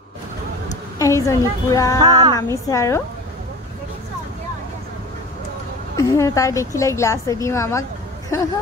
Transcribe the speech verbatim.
এইজনী পুৰা নামিছে আৰু তাই দেখিলে গ্লাছে দিম আমাক